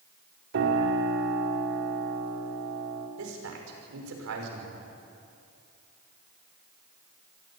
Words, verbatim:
This fact may surprise you.